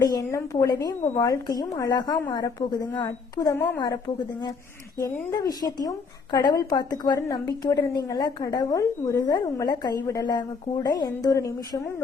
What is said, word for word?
அப்படி எண்ணம் போலவே உங்கள் வாழ்க்கையும் அழகாக மாறப்போகுதுங்க, அற்புதமாக மாறப்போகுதுங்க. எந்த விஷயத்தையும் கடவுள் பார்த்துக்குவாருன்னு நம்பிக்கையோடு இருந்தீங்களா, கடவுள் முருகர் உங்களை கைவிடலை. அவங்க கூட எந்த ஒரு நிமிஷமும்